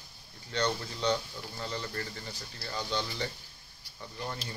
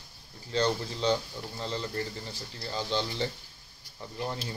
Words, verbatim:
इथल्या उपजिल्हा रुग्णालयाला भेट देण्यासाठी मी आज आलेलो आहे. हदगाव आणि